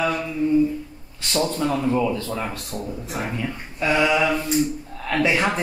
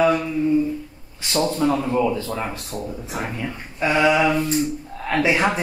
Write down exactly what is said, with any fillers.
Um, swordsmen on the road is what I was told at the time here. Um, and they had this